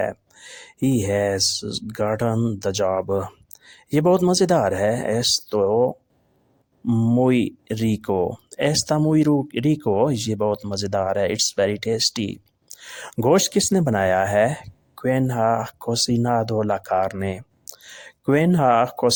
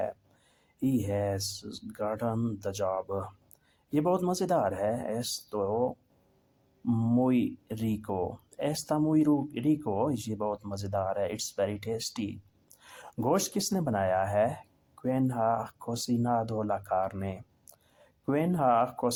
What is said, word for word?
He has gotten the job. ये बहुत मज़ेदार है। एस्तो muy rico, Esta muy rico, ये बहुत मज़ेदार है। It's very tasty. गोश्त किसने बनाया है? Quien ha cocinado la carne? Quien ha